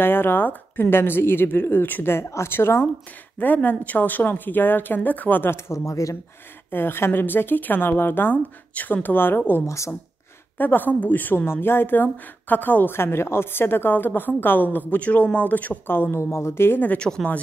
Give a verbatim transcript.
yayaraq gündəmizi iri bir ölçüdə açıram və mən çalışıram ki, yayarkən də kvadrat forma verim. Xəmirimizə ki, kənarlardan çıxıntıları olmasın. Və baxın, bu üsulla yaydım. Kakaolu xəmiri alt hissədə qaldı. Baxın, qalınlıq bu cür olmalıdır. Çox qalın olmalı deyil, nə də çox nazik